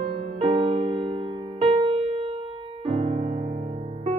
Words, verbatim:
(no speech)